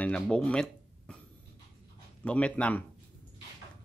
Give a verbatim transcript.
Này là bốn mét bốn mét năm.